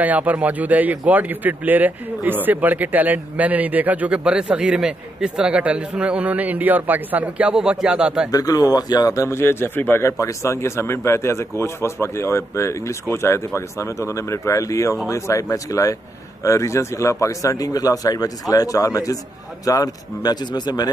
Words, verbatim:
यहाँ पर मौजूद है। ये गॉड गिफ्टेड प्लेयर है, इससे बढ़ के टैलेंट मैंने नहीं देखा जो कि बड़े सगीर में इस तरह का टैलेंट उन्होंने इंडिया और पाकिस्तान को। क्या वो वक्त याद आता है? बिल्कुल वो वक्त याद आता है मुझे। जेफरी बाइगार्ड पाकिस्तान के असाइनमेंट पे आए थे as a coach, first English coach आए थे पाकिस्तान में, तो उन्होंने मेरे ट्रायल लिए और उन्होंने साइड मैच खिलाए रीजन्स के खिलाफ, पाकिस्तान टीम के खिलाफ साइड मैचेस खिलाए, चार मैचेस चार मैचेस में से मैंने